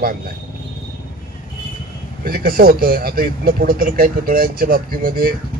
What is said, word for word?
बांधलाय. म्हणजे कसं होतं आता इथनं पुढं तर काही पुतळ्यांच्या बाबतीमध्ये